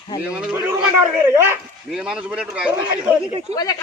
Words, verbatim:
মেয়ে মানুষ বলে